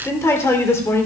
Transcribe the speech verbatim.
Didn't I tell you this morning